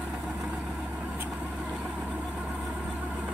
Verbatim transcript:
(no speech)